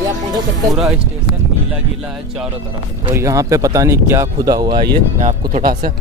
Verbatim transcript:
पूरा स्टेशन गीला गीला है चारों तरफ और यहाँ पे पता नहीं क्या खुदा हुआ है ये। मैं आपको थोड़ा सा